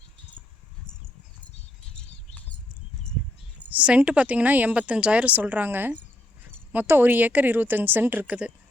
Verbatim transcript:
Send பார்த்திங்கன்னா எண்பத்தஞ்சாயிரம் சொல்கிறாங்க. மொத்தம் ஒரு ஏக்கர் இருபத்தஞ்சி சென்ட் இருக்குது.